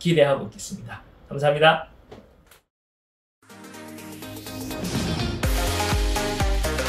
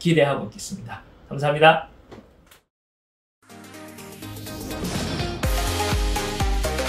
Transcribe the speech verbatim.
기대하고 있겠습니다. 감사합니다.